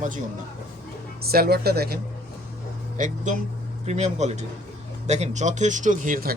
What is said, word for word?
মাঝি ওন্না। সালোয়ারটা দেখেন একদম প্রিমিয়াম কোয়ালিটির, দেখেন যথেষ্ট ঘের থাকে।